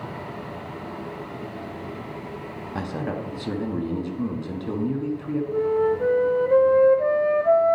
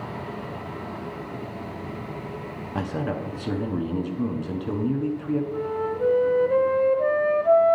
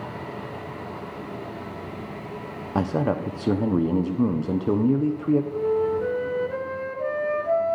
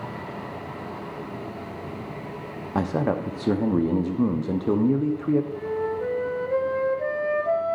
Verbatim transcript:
I sat up with Sir Henry in his rooms until nearly three o'clock.